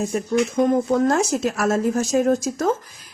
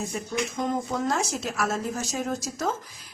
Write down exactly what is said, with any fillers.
এর প্রথম উপন্যাস, এটি আলালি ভাষায় রচিত।